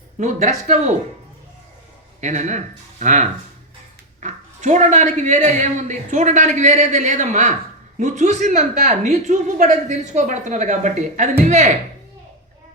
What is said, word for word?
నువ్వు ద్రష్టవు ఏనా? చూడడానికి వేరే ఏముంది? చూడడానికి వేరేదే లేదమ్మా. నువ్వు చూసిందంతా నీ చూపు పడేది తెలుసుకోబడుతున్నది కాబట్టి అది నువ్వే.